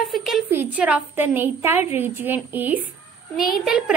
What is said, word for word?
Geographical feature of the Neythal region is Neythal